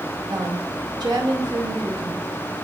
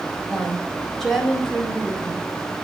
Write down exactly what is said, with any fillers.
um, German German